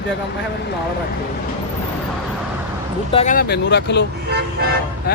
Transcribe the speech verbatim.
ਕੰਮ ਹੈ ਮੈਨੂੰ ਨਾਲ ਰੱਖ ਲਓ। ਬੂਟਾ ਕਹਿੰਦਾ ਮੈਨੂੰ ਰੱਖ ਲਓ।